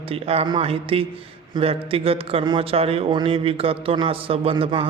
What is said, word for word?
નથી। આ માહિતી વ્યક્તિગત કર્મચારીઓની વિગતોના સંબંધમાં